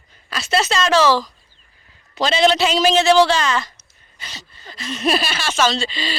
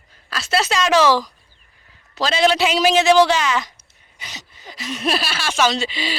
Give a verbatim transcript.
আস্তে আস্তে আড়ো, পরে গেলে ঠ্যাং ভেঙে দেবো গা। সমঝে